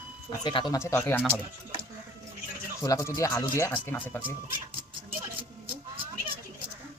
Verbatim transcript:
আজকে কাতল মাছের তরকারি রান্না হবে, ছোলা কচু দিয়ে আলু দিয়ে আজকে মাছের তরকারি হবে।